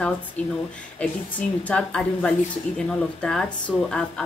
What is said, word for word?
without, you know, editing, without adding value to it and all of that. So I've